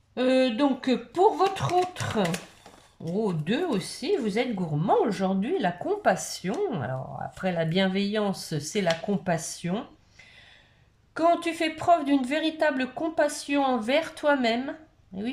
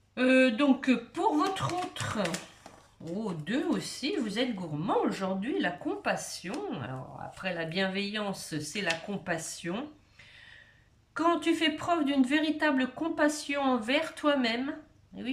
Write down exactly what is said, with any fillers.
Euh, donc, pour votre autre... Oh, deux aussi, vous êtes gourmand aujourd'hui, la compassion. Alors, après la bienveillance, c'est la compassion. Quand tu fais preuve d'une véritable compassion envers toi-même,